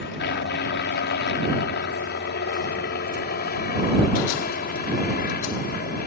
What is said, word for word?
(no speech)